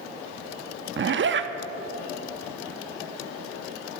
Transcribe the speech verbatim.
(no speech)